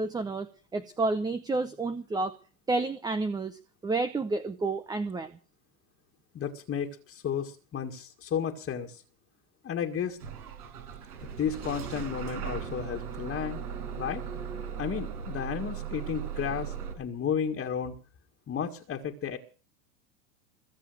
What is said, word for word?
on Earth. It's called nature's own clock, telling animals where to ge- go and when. That makes so much so much sense. And I guess this constant movement also helps the land, right? I mean, the animals eating grass and moving around much affect the